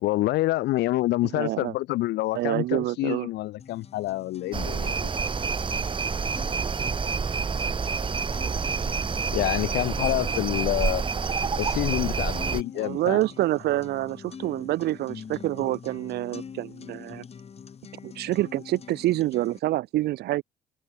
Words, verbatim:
والله لا، م- يعني ده مسلسل آه، برضه، اللي هو كام كام هيعجبك أوي. سيزون ولا كام حلقة ولا ايه الدنيا؟ يعني كام حلقة في ال- في السيزون بتاع السبيك والله يا بتاع. اسطى، انا فا- انا انا شفته من بدري، فمش فاكر هو كان كان مش فاكر كان ستة سيزونز ولا سبعة سيزونز حاجة.